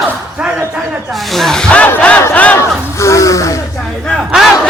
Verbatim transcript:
ใช่แล้วใช่แล้วจ่ายนะใช่แล้วจ่ายนะ